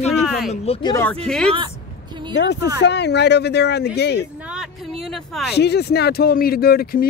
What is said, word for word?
Can you come and look at our kids? There's the sign right over there on the gate. This is not Communify. She just now told me to go to Communify.